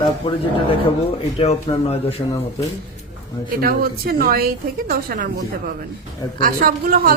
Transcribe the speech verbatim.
তারপরে যেটা দেখাবো এটা আপনার নয় দশ আনার মতো, এটা হচ্ছে নয় থেকে দশ আনার মধ্যে পাবেন, আর সবগুলো